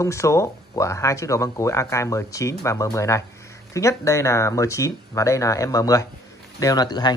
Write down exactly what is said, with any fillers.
thông số của hai chiếc đầu băng cối a ca M chín và M mười này. Thứ nhất đây là M chín và đây là M mười, đều là tự hành